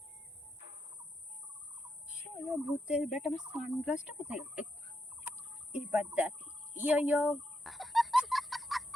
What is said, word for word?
শালা ভূতের বেটা, আমার সানগ্লাসটা কোথায়? এবার দেখ, ইয়ো ইয়ো